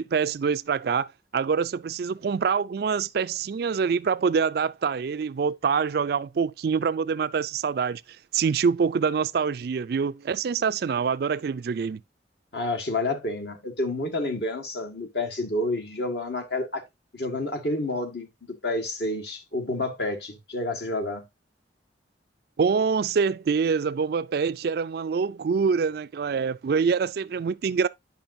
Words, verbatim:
P S dois para cá. Agora eu só preciso comprar algumas pecinhas ali para poder adaptar ele e voltar a jogar um pouquinho para poder matar essa saudade. Sentir um pouco da nostalgia, viu? É sensacional, eu adoro aquele videogame. Ah, acho que vale a pena. Eu tenho muita lembrança do P S dois jogando aquele, jogando aquele mod do P S seis, o Bomba Pet, chegasse a jogar. Com certeza, Bomba Pet era uma loucura naquela época e era sempre muito engraçado.